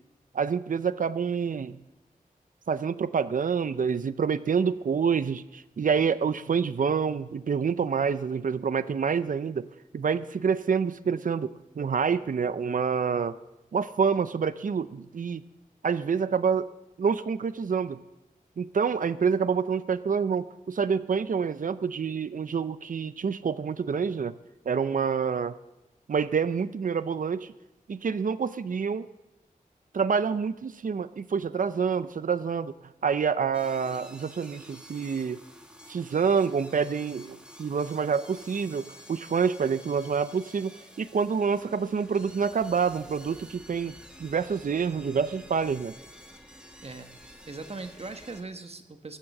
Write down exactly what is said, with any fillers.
as empresas acabam fazendo propagandas e prometendo coisas, e aí os fãs vão e perguntam mais, as empresas prometem mais ainda, e vai se crescendo, se crescendo um hype, né? Uma, uma fama sobre aquilo, e às vezes acaba não se concretizando. Então a empresa acaba botando os pés pelas mãos. O Cyberpunk é um exemplo de um jogo que tinha um escopo muito grande, né? Era uma, uma ideia muito mirabolante, e que eles não conseguiam trabalhar muito em cima, e foi se atrasando, se atrasando. Aí a, a- os acionistas se, se zangam, pedem que lance o mais rápido possível, os fãs pedem que lance o mais rápido possível, e quando lança acaba sendo um produto inacabado, um produto que tem diversos erros, diversas falhas, né? É, exatamente. Eu acho que às vezes o pessoal